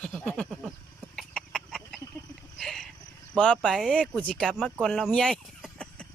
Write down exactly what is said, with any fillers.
บ่ไปกูสิกลับมาก่อนเราเมีย